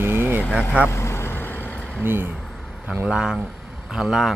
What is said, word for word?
นี้นะครับนี่ทางล่างทางล่าง